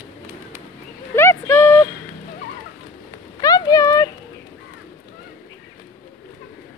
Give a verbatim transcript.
Let's go. Come here.